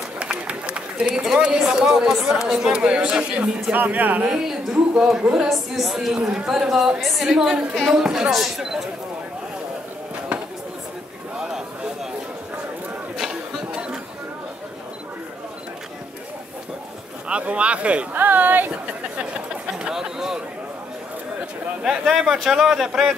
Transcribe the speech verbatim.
Tretje mesto torej Stane Bobevšek in Mitja Petermel, drugo Gorazd Justin in prvo Simon Novnič. A, pomahaj! Hoj! Daj pa čelo, da prej